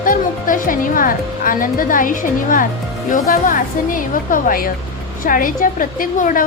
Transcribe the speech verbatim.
मुक्त शनिवार, आनंददायी शनिवार, योगा व आसने व कवायत. शाळेच्या प्रत्येक बोर्डावर